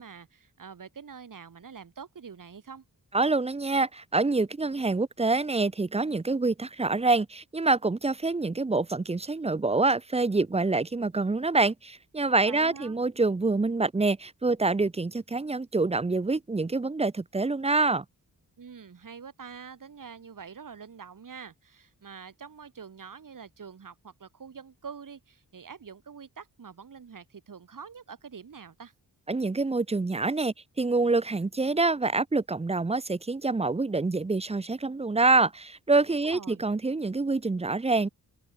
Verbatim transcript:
mà, ờ, về cái nơi nào mà nó làm tốt cái điều này hay không? Có luôn đó nha. Ở nhiều cái ngân hàng quốc tế nè thì có những cái quy tắc rõ ràng, nhưng mà cũng cho phép những cái bộ phận kiểm soát nội bộ á, phê duyệt ngoại lệ khi mà cần luôn đó bạn. Nhờ vậy Vậy đó thì hả? môi trường vừa minh bạch nè, vừa tạo điều kiện cho cá nhân chủ động giải quyết những cái vấn đề thực tế luôn đó. Ừm, hay quá ta, tính ra như vậy rất là linh động nha. Mà trong môi trường nhỏ như là trường học hoặc là khu dân cư đi, thì áp dụng cái quy tắc mà vẫn linh hoạt thì thường khó nhất ở cái điểm nào ta? Ở những cái môi trường nhỏ nè thì nguồn lực hạn chế đó và áp lực cộng đồng á, sẽ khiến cho mọi quyết định dễ bị soi xét lắm luôn đó. Đôi Đúng khi ấy, thì rồi. còn thiếu những cái quy trình rõ ràng